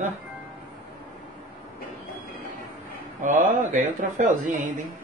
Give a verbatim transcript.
Ó, ganhei um troféuzinho ainda, hein?